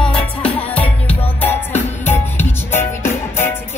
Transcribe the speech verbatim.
(no speech)